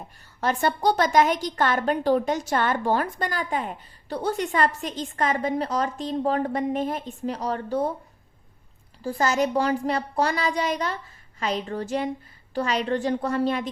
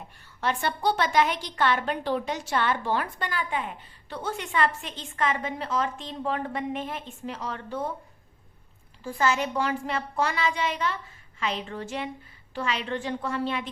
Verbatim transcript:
और सबको पता है कि कार्बन टोटल चार बॉन्ड्स बनाता है, तो उस हिसाब से इस कार्बन में और तीन बॉन्ड बनने हैं, इसमें और दो, तो सारे बॉन्ड्स में अब कौन आ जाएगा, हाइड्रोजन। तो हाइड्रोजन को हम यहाँ